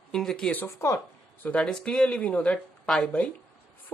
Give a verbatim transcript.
in the case of cot. So that is clearly we know that pi by